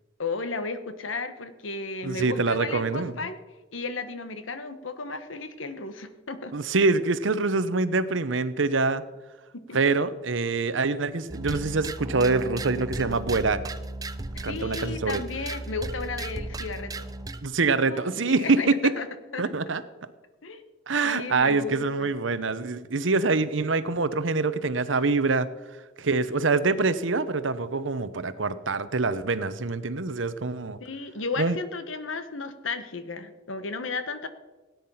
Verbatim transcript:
Oh, la voy a escuchar porque me Sí, te gusta la igual el recomiendo. post-punk y el latinoamericano es un poco más feliz que el ruso. Sí, es que, es que el ruso es muy deprimente ya, pero eh, hay una que, es- yo no sé si has escuchado del ruso, hay uno que se llama Buerak, canta una canción Sí, sobre también. Me gusta una del cigarreto. cigarreto, sí. Cigarreto. Sí, es Ay, es que son muy hermoso. buenas. Y, y sí, o sea, y, y no hay como otro género que tenga esa vibra, que es, o sea, es depresiva, pero tampoco como para cortarte las venas, ¿sí me entiendes? O sea, es como... Sí, yo igual siento un- que es más nostálgica, como que no me da tanta